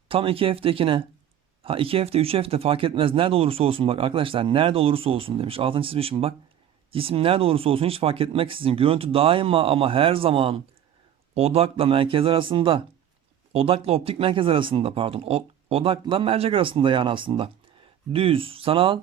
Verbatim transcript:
Tam iki f'tekine. Ha iki f'te üç f'te fark etmez. Nerede olursa olsun bak arkadaşlar. Nerede olursa olsun demiş. Altını çizmişim bak. Cisim nerede olursa olsun hiç fark etmeksizin. Görüntü daima ama her zaman odakla merkez arasında. Odakla optik merkez arasında pardon. O, odakla mercek arasında yani aslında. Düz, sanal